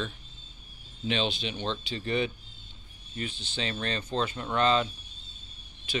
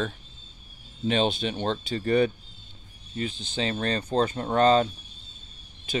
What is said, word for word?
nails didn't work too good. Used the same reinforcement rod. Took